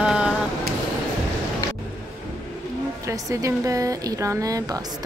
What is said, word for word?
رسیدیم به ایران باستان.